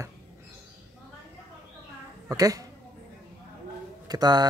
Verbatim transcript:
Oke, kita